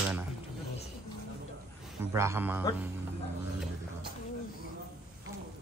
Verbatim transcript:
না ব্রাহ্মণ